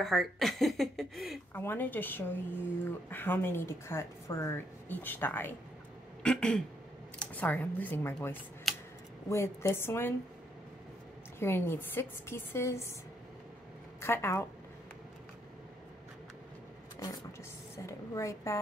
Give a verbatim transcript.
heart. I wanted to show you how many to cut for each die. Sorry, I'm losing my voice. With this one, you're gonna need six pieces cut out, and I'll just set it right back.